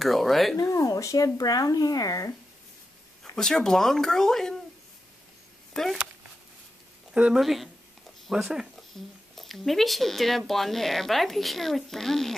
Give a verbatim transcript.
girl, right? No, she had brown hair. Was there a blonde girl in there? In the movie? Was there? Maybe she did have blonde hair, but I picture her with brown hair.